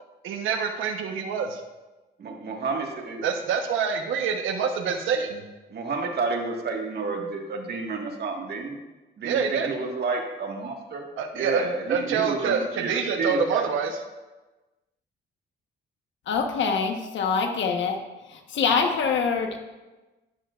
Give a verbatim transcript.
He never claimed who he was. Muhammad said that's that's why I agree. It, it must have been Satan. Muhammad thought he was Satan or a, a demon or something. Then, yeah, he did. He was like a monster. Uh, yeah, yeah, until Khadijah told him otherwise. Okay, so I get it. See, I heard